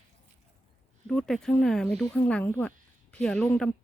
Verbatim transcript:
ดูแต่ข้างหน้าไม่ดูข้างหลังด้วยเพียลงด